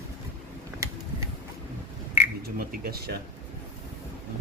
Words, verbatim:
Medyo matigas siya.